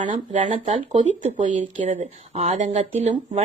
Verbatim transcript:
மனம் ரணத்தால் கொதித்து போயிருக்கிறது. ஆதங்கத்திலும்